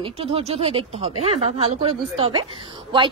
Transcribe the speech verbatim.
একটু ধৈর্য ধরে দেখতে হবে, হ্যাঁ, বা ভালো করে বুঝতে হবে। হোয়াইট